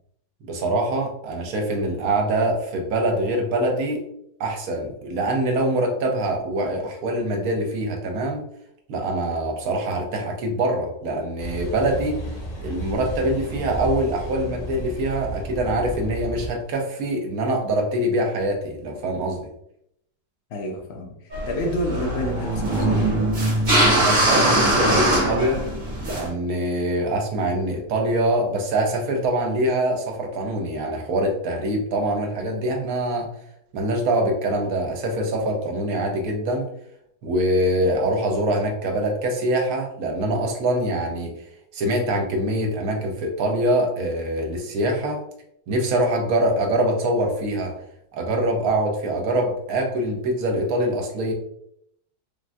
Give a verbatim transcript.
بصراحة أنا شايف إن القعدة في بلد غير بلدي أحسن، لأن لو مرتبها وأحوال المادية اللي فيها تمام، لا أنا بصراحة هرتاح أكيد بره، لأن بلدي المرتب اللي فيها أو الأحوال المادية اللي فيها أكيد أنا عارف إن هي مش هتكفي إن أنا أقدر أبتدي بيها حياتي، لو فاهم قصدي. ايوه فاهم. طب ايه الدول الاوروبيه اللي انت نفسك تزورها؟ أنا بصراحة نفسي أزور إيطاليا، لأن أسمع إن إيطاليا، بس هسافر طبعا ليها سفر قانوني، يعني حوار التهريب طبعا والحاجات دي إحنا ملناش دعوة بالكلام ده، أسافر سفر قانوني عادي جدا، وأروح أزورها هناك كبلد كسياحة، لأن أنا أصلا يعني سمعت عن كمية أماكن في إيطاليا آه، للسياحة. نفسي أروح أجرب, أجرب أتصور فيها، أجرب أقعد فيها، أجرب آكل البيتزا الإيطالي الأصلية.